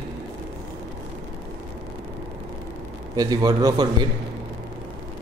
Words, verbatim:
where the water offer meet.